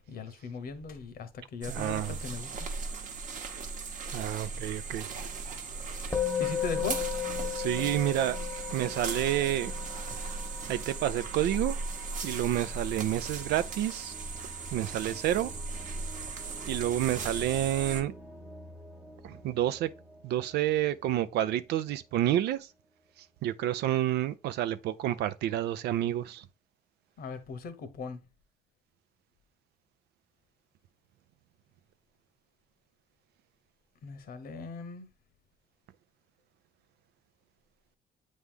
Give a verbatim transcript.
Y ya los fui moviendo y hasta que ya se ah. me que me gusta. Ah, ok, ok. ¿Y si te dejó? Sí, mira, me sale... Ahí te pasé el código y luego me sale meses gratis, me sale cero y luego me salen doce, doce como cuadritos disponibles. Yo creo son, o sea, le puedo compartir a doce amigos. A ver, puse el cupón. Me sale...